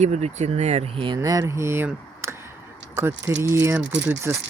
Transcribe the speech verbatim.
Які будуть енергії, енергії, котрі будуть заставити